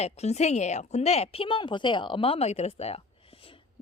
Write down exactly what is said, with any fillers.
군생이에요. 근데 피멍 보세요. 어마어마하게 들었어요.